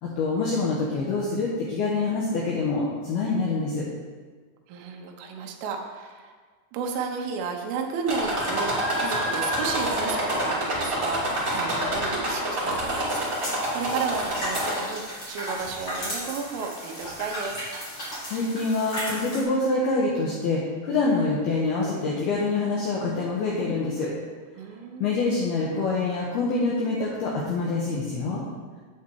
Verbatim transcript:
あと、もしもの時はどうするって気軽に話すだけでも備えになるんです。うん、わかりました。防災の日や避難訓練の時も家族で少し話すことがあるんですが、反応が出ると意識しています。これからも防災に集合場所や連絡方法を検討したいです。最近は家族防災会議として普段の予定に合わせて気軽に話し合う家庭も増えているんです。うん、目印になる公園やコンビニを決めておくと集まりやすいですよ。